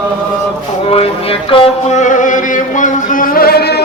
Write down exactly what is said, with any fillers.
कब्र मंजर